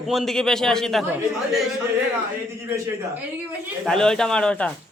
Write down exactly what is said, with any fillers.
কোন দিকে বেশি আসি দেখো, তাহলে ওইটা মারো, ওটা